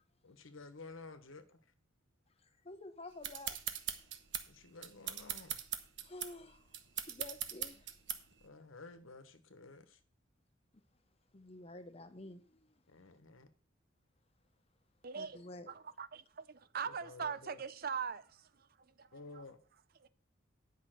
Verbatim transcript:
What you got going on, Drip? What you talking about? What you got going on? That's it. I heard about you, cuz. You heard about me. Mm-hmm. What? I'm gonna start taking shots. Uh,